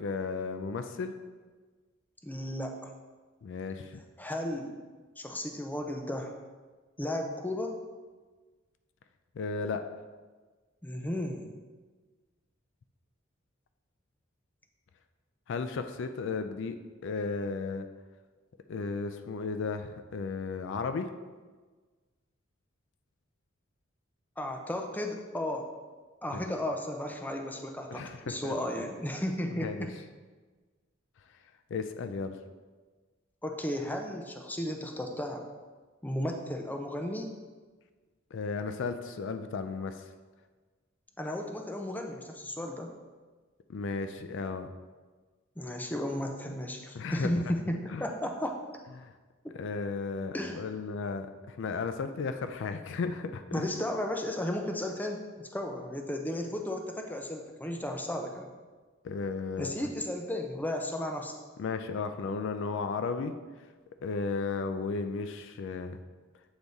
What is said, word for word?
آه، ممثل. لا. ماشي. هل شخصية الراجل ده لاعب كورة؟ آه لا. مهم. هل شخصيتك دي آه آه اسمه ايه ده؟ آه عربي؟ أعتقد آه على فكرة آه أصل أنا برخم عليك بس بقولك أعتقد بس هو آه يعني. ماشي. اسأل يلا. أوكي، هل الشخصية اللي أنت اخترتها ممثل أو مغني؟ آه انا سألت السؤال بتاع الممثل. أنا قلت ممثل أو مغني مش نفس السؤال ده. ماشي اه. ماشي يبقى ممثل ماشي. آه، قلنا احنا انا سألت إيه اخر حاجة؟ ماليش دعوة يا باشا، اسأل عشان ممكن تسأل تاني تتكور انت دي انت كنت وانت فاكر اسئلتك، ماليش دعوة مش ساعدك انا. آه، نسيت اسأل تاني وضيع السؤال على نفسك. ماشي اه. احنا قلنا ان هو عربي. آه، ومش آه